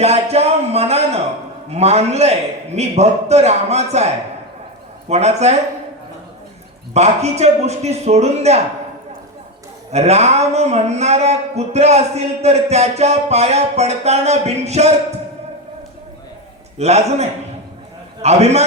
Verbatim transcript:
त्याच्या मनानं मानलंय मी भक्त रामाचा आहे. कोणाचा आहे? बाकीच्या गोष्टी सोडून द्या. राम म्हणणारा कुत्रा असेल तर त्याच्या पाया पडताना बिनशर्त लाज नाही, अभिमान